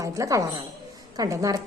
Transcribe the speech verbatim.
ആയിട്ടുള്ള കളറാണ്. കണ്ടോ, നിറ